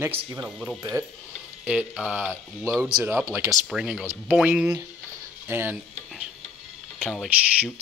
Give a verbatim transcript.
mix even a little bit, it uh, loads it up like a spring and goes boing, and kind of like shoots